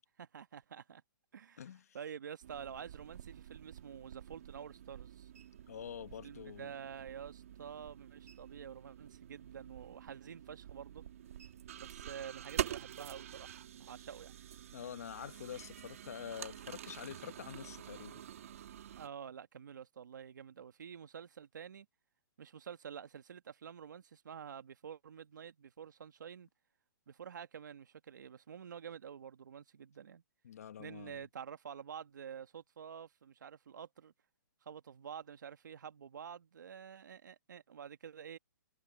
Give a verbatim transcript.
طيب يا اسطى، لو عايز رومانسي، في فيلم اسمه ذا فولت ان اور ستارز. اه برضو. الفيلم ده يا اسطى مش طبيعي، رومانسي جدا وحزين فشخ برضه، بس من الحاجات اللي بحبها قوي بصراحه، بعشقه يعني. اه انا عارفه ده، بس اتفرجت اتفرجتش عليه، اتفرجت على النص تقريبا. اه لا كملوا يا اسطى، والله جامد قوي. في مسلسل تاني، مش مسلسل، لا سلسله افلام رومانسي اسمها بيفور ميد نايت، بيفور سانشاين، بيفور حاجه كمان مش فاكر ايه، بس المهم ان هو جامد قوي برضه، رومانسي جدا يعني. لا لا اتنين ما اتعرفوا على بعض صدفه في مش عارف القطر، خبطوا في بعض مش عارف ايه، حبوا بعض، آه، آه، آه، آه. وبعد كده ايه،